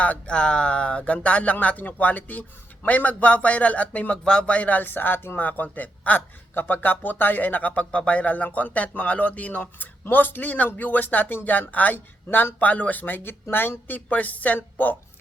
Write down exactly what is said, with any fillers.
uh, gandaan lang natin yung quality. May magva-viral at may magva-viral sa ating mga content. At kapag ka po tayo ay nakapagpa-viral ng content, mga Lodi, no, mostly ng viewers natin dyan ay non-followers. Mahigit ninety percent po